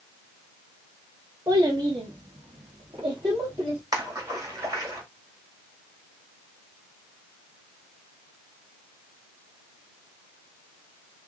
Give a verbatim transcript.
Hola, miren. Estamos presentes.